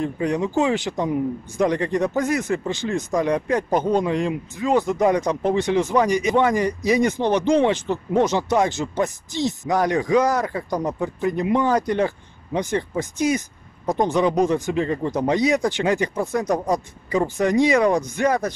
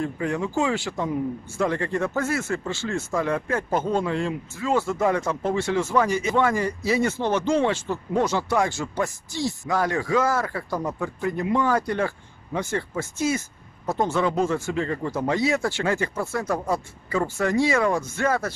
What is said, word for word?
При Януковиче там сдали какие-то позиции, пришли, стали опять погоны им, звезды дали, там повысили звание и звание, и они снова думают, что можно также пастись на олигархах, там, на предпринимателях, на всех пастись, потом заработать себе какой-то маеточек, на этих процентов от коррупционеров, от взяточек.